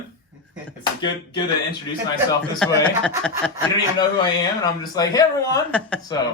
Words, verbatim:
It's good, good to introduce myself this way. You don't even know who I am, and I'm just like, hey, everyone. So.